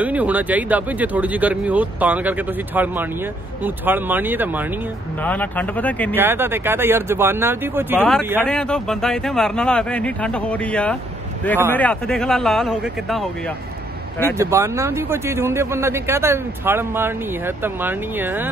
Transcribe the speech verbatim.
भी नहीं होना चाहिए भी जे थोड़ी जी गर्मी हो तां करके तुसीं छल मारनी है। हुण छल मारनी है तो मारनी है ना ना ठंड पता किन्नी कहता ते कहता यार जबान नाल दी कोई चीज बाहर खड़े हैं तो बंदा इत्थे मरन वाला है। इन्नी ठंड हो रही है देख हाँ। मेरे हाथ देख ला लाल हो गए किदां हो गया। जबान नाल दी कोई चीज हुंदी बंदा नहीं कहता छल मारनी है तो मारनी है।